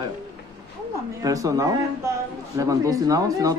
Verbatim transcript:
Personal? Levanta o sinal, sinal